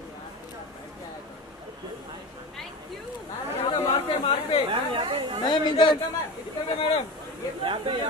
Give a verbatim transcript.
ma'am इधर madam